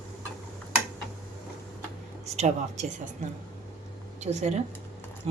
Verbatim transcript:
Stove off చేసేస్తున్నాను. చూసారా?